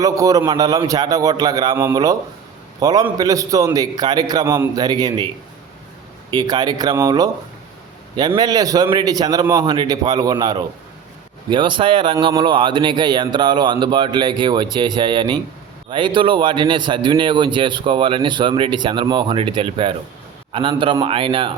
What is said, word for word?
పొలకూరు మండలం చాటగొట్ల గ్రామంలో పొలం పిలుస్తోంది కార్యక్రమం జరిగింది. ఈ కార్యక్రమంలో ఎమ్మెల్యే సోమిరెడ్డి చంద్రమోహన్ రెడ్డి పాల్గొన్నారు. వ్యవసాయ రంగంలో ఆధునిక యంత్రాలు అందుబాటులోకి వచ్చేశాయని, రైతులు వాటిని సద్వినియోగం చేసుకోవాలని సోమిరెడ్డి చంద్రమోహన్ రెడ్డి తెలిపారు. అనంతరం ఆయన